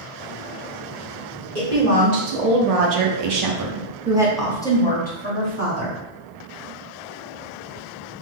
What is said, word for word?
It belonged to old Roger, a shepherd, who had often worked for her father.